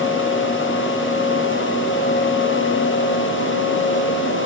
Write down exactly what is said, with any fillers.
(no speech)